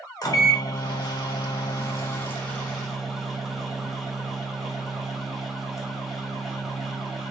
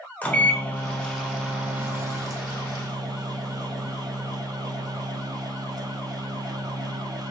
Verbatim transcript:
(no speech)